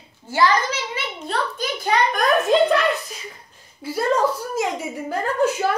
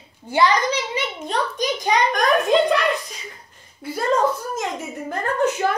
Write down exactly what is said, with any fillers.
Yardım etmek yok diye kendim... Öf yeter. Güzel olsun diye dedim ben ama şu an